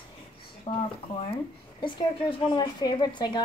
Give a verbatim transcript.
Popcorn. This character is one of my favorites. I got